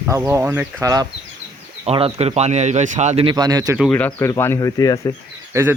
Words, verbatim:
আবহাওয়া অনেক খারাপ, হঠাৎ করে পানি আসে ভাই, সারাদিনই পানি হচ্ছে, টুকিটাক করে পানি হইতেই আছে। এই যে